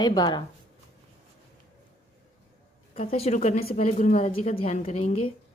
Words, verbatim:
बारह। कथा शुरू करने से पहले गुरु महाराज जी का ध्यान करेंगे।